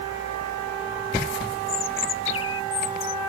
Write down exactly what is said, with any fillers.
(no speech)